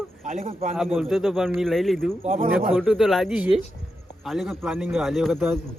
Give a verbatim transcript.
આ બોલતો તો પણ મેં લઈ લીધું. ખોટું તો લાગી છે. આલી વખત પ્લાનિંગ આલી વખત